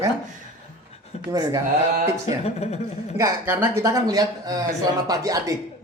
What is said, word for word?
kan? Gimana kan? Tipsnya? Enggak, karena kita kan melihat uh, selamat pagi adik.